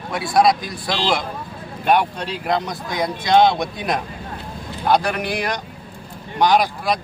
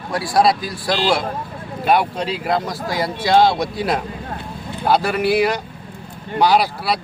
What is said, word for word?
परिसरातील सर्व गावकरी ग्रामस्थ यांच्या वतीनं आदरणीय महाराष्ट्र